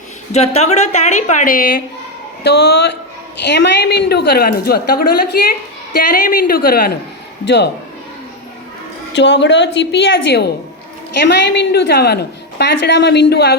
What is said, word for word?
જો તગડો તાળી પાડે તો એમાંય મીંડું કરવાનું. જો તગડો લખીએ ત્યારે મીંડું કરવાનું. જો ચોગડો ચીપિયા જેવો એમાંય મીંડું થવાનું. પાંચડામાં મીંડું આવે